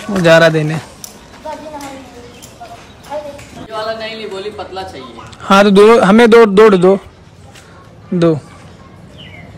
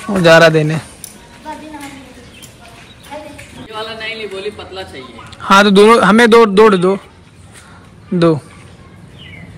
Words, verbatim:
वो जा रहा देने। ये वाला नहीं ली, बोली पतला चाहिए। हाँ तो दो, हमें दो दो दो दो